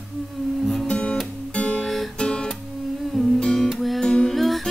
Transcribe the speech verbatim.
(no speech)